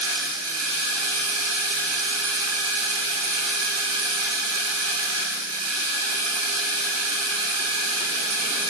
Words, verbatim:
(no speech)